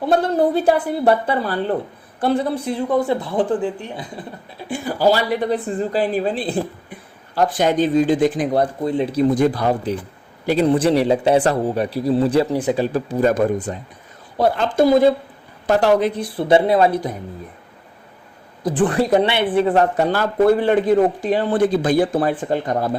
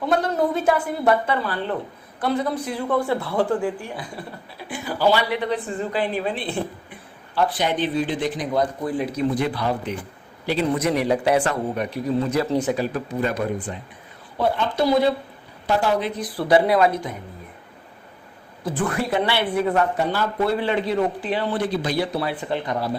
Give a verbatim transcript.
तो मतलब नोबिता से भी बदतर मान लो, कम से कम शिजुका उसे भाव तो देती है। हमारे लिए तो कोई शिजुका ही नहीं बनी। अब शायद ये वीडियो देखने के बाद कोई लड़की मुझे भाव दे, लेकिन मुझे नहीं लगता ऐसा होगा, क्योंकि मुझे अपनी शक्ल पे पूरा भरोसा है। और अब तो मुझे पता हो गया कि सुधरने वाली तो है नहीं है, तो जो भी करना है इसी के साथ करना। अब कोई भी लड़की रोकती है मुझे कि भैया तुम्हारी शक्ल खराब है,